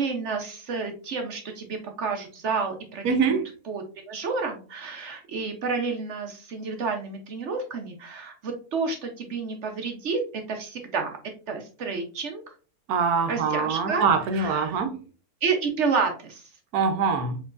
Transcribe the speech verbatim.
с тем, что тебе покажут зал и Мгм. проведут по тренажерам, и параллельно с индивидуальными тренировками, вот то, что тебе не повредит, это всегда это стретчинг, Ага. растяжка А, поняла, ага. и и пилатес. Ага.